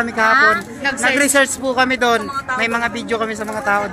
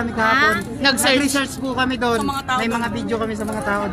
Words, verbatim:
Nag-search po kami doon. May mga video kami sa mga tao.